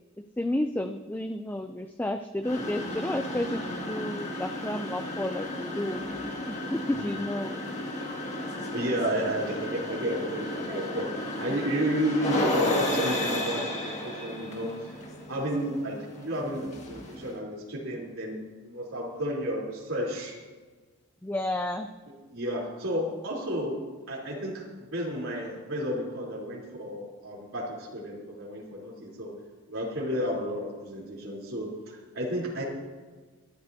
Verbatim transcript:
It's a means of doing uh, research. They don't get, they don't expect you to do background rapport like we do, you know. Yeah, I, I, I get, I get what you're saying, of course. And you, you, you, you know what you know, having, like, you having education as a student, then you must have done your research. Yeah. Yeah. So also, I, I think based on my based on the course I went for um, back experience because I went for nothing. So we actually have a lot of presentations. So I think I